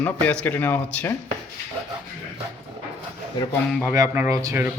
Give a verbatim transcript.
পেঁয়াজ কেটে নেওয়া হচ্ছে। এরকমভাবে আপনারা হচ্ছে এরকম